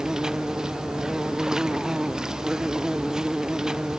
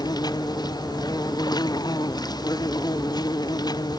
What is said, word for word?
(no speech)